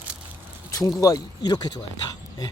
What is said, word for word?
중구가 이렇게 좋아요. 다. 예.